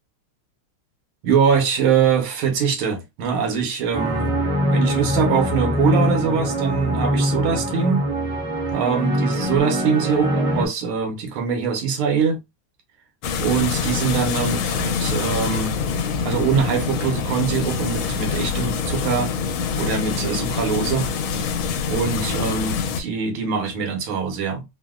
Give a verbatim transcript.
Ja, ich äh, verzichte. Ne? Also ich, ähm, wenn ich Lust habe auf eine Cola oder sowas, dann habe ich SodaStream. Ähm, diese SodaStream-Sirup aus, ähm, die kommen ja hier aus Israel und die sind dann ähm, mit, ähm, also ohne High-Fructose-Kornsirup und mit, mit echtem Zucker oder mit äh, Sucralose. Und ähm, die, die mache ich mir dann zu Hause, ja.